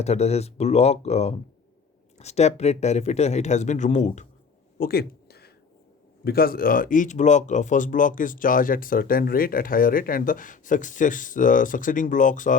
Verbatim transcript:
method, that is block uh, step rate tariff, it, it has been removed. Okay, because uh, each block, uh, first block is charged at certain rate, at higher rate, and the success uh, succeeding blocks are